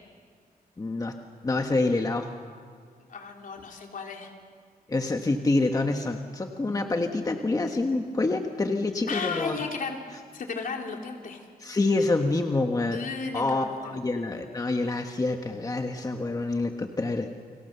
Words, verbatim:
No, no, ese es el helado. Ah, no, no sé cuál es. Es, sí, tigretones son. Son como una paletita culiada, así, un collar terrible chico. Ah, como... ya que eran, se te pegaban los dientes. Sí, esos mismos, weón. Uh, oh, yo la, no, yo la hacía cagar esa weón y la encontraba.